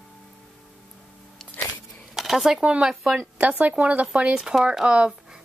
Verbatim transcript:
That's like one of my fun. That's like one of the funniest part of